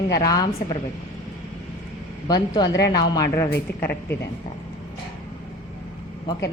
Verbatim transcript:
ಹಿಂಗೆ ಆರಾಮ್ಸೆ ಬರಬೇಕು. ಬಂತು ಅಂದರೆ ನಾವು ಮಾಡಿರೋ ರೀತಿ ಕರೆಕ್ಟ್ ಇದೆ ಅಂತ. ಓಕೆ.